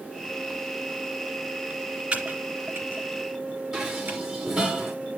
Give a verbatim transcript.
(no speech)